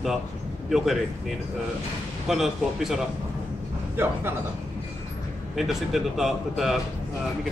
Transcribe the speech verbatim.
Tota, Jokeri, niin äh, kannatatko Pisara? Joo, kannatan. Entäs sitten tota, tätä, äh, mikä